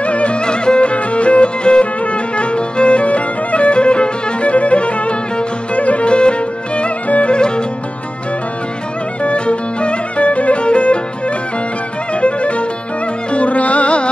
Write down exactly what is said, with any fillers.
(no speech)